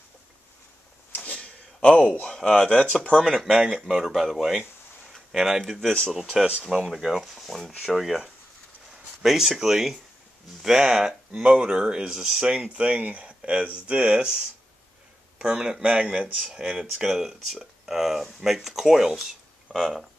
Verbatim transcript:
Oh, uh, that's a permanent magnet motor, by the way. And I did this little test a moment ago. Wanted to show you. Basically, that motor is the same thing as this. Permanent magnets, and it's gonna uh, make the coils uh,